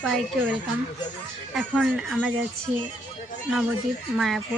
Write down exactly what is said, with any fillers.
সবাইকে ওয়েলকাম। এখন আমরা যাচ্ছি নবদ্বীপ মায়াপুর।